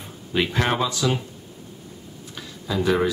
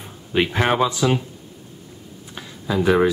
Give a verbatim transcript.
the power button, and there is